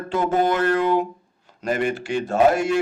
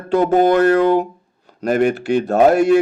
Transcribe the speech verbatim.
тобою, не відкидай їх.